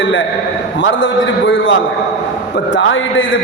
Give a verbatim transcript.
இல்லை, மறந்து வச்சுட்டு போயிடுவாங்க. இப்போ தாயிட்ட இது